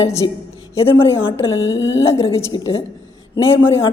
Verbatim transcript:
energy எதிர்மறை ஆற்றல் எல்லாம் கிரகிச்சுக்கிட்டு நேர்மறை